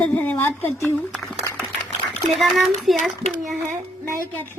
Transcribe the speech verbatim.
धन्यवाद करती हूँ। मेरा नाम सियाज पुनिया है। मैं एक